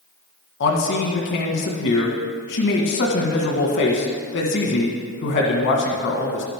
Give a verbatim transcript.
On seeing the can disappear, she made such a miserable face that Zizi, who had been watching her oldest